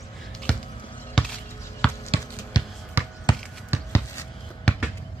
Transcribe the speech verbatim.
(no speech)